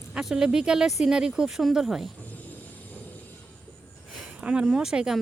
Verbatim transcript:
আসলে বিকালের সিনারি খুব সুন্দর হয়। আমার মশাই কাম